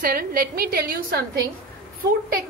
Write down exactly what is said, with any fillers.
Let me tell you something. Food technology